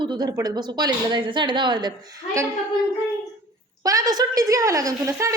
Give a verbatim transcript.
तू धडपडत बसू, कॉलेजला जायचं, साडे दहा वाजल्यात. पण आता सुट्टीच घ्यावं लागेल तुला. साडे